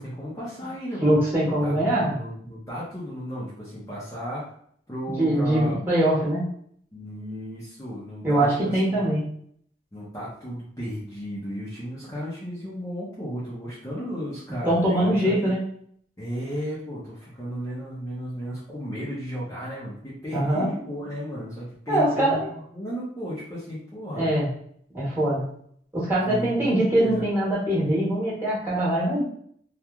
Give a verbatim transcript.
tem como passar ainda, mano. Fluxo tem Não como tá, ganhar? não, não tá tudo, no- não. Tipo assim, passar pro, De, de pra... playoff, né? Isso, não Eu tá, acho que tipo tem assim, também. não tá tudo perdido. E os times dos caras é um timezinho bom, pô. Eu tô gostando dos caras, Estão tá tomando ligado? Os caras jeito, né? é, pô, tô ficando menos, menos, menos com medo de jogar, né, mano? Porque perder é de Aham. boa, né, mano? Só que É, os perder caras. ganhando, pô, tipo assim, porra, É, é foda. Os caras devem ter entendido que eles não têm beleza. nada a perder e vão meter a cara lá e vão